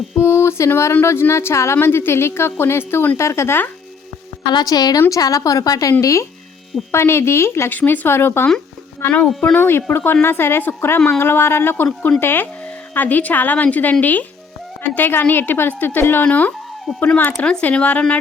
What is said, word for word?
ఉప్పు శనివారం రోజున చాలామంది తెలియక కొనేస్తూ ఉంటారు కదా, అలా చేయడం చాలా పొరపాటండి. ఉప్పు అనేది లక్ష్మీ స్వరూపం. మనం ఉప్పును ఎప్పుడు కొన్నా సరే శుక్ర మంగళవారాల్లో కొనుక్కుంటే అది చాలా మంచిదండి. అంతేగాని ఎట్టి పరిస్థితుల్లోనూ ఉప్పును మాత్రం శనివారం నాడు